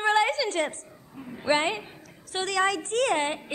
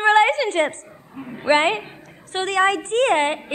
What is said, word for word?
relationships, right? So the idea